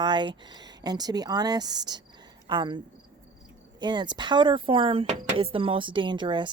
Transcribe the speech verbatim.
And to be honest, um, in its powder form is the most dangerous.